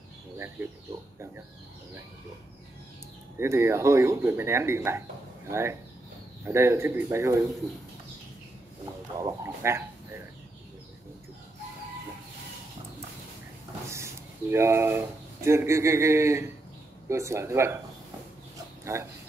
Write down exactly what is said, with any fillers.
ga chịu nhiệt độ cao nhất, ga nhiệt độ. Thế thì hơi hút về máy nén điện này. Đấy. Ở đây là thiết bị bay hơi ứng chủ vỏ bọc mỏng ngang. Thì uh, trên cái cái cái cơ sở như vậy. Đấy.